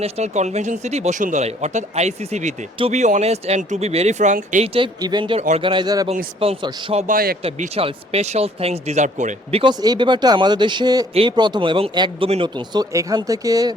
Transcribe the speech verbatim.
National convention city বসুন্ধরায় অর্থাৎ আইসিসিবিতে। Two be honest and two be very Frank, এই type ইভেন্টের organiser এবং sponsor সবাই একটা বিশাল স্পেশাল থ্যাঙ্কস ডিজার্ভ করে, বিকজ এই ব্যাপারটা আমাদের দেশে এই প্রথম এবং একদমই নতুন। সো এখান থেকে